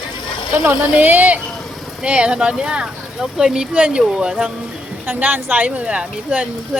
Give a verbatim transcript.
ถนนอันนี้เนี่ยถนนเนี้ยเราเคยมีเพื่อนอยู่ทางทางด้านซ้ายมืออ่ะมีเพื่อนเพื่อน